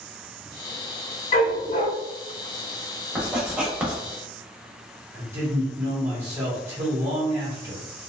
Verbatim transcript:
I didn't know myself till long after.